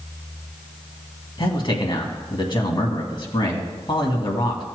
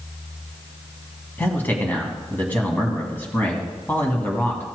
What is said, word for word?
Ted was taken out, with a gentle murmur of the spring falling over the rocks